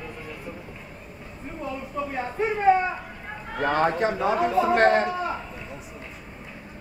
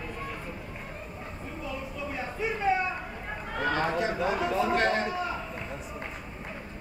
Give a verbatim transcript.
Ya hakem ne yapıyorsun be?